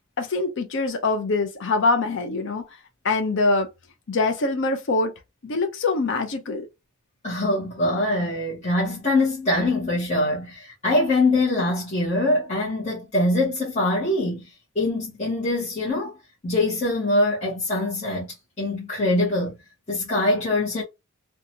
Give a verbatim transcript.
I've seen pictures of this Hawa Mahal, you know, and the Jaisalmer fort. They look so magical. Oh God, Rajasthan is stunning for sure. I went there last year and the desert safari in in this, you know, Jaisalmer at sunset, incredible. The sky turns